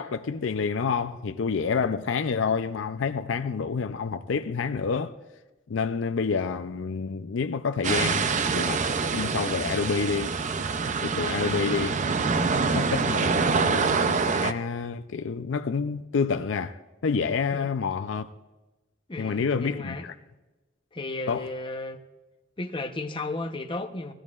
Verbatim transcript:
là kiếm tiền liền đúng không, thì tôi vẽ ra một tháng vậy thôi, nhưng mà ông thấy một tháng không đủ thì ông học tiếp một tháng nữa. Nên bây giờ nếu mà có thời gian xong về Adobe đi, Adobe đi kiểu nó cũng tương tự à, nó dễ mò hơn. Ừ, nhưng mà nếu mà biết mà thì tốt biết là chuyên sâu thì tốt, nhưng mà